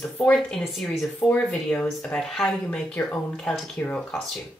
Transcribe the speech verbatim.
the fourth in a series of four videos about how you make your own Celtic hero costume.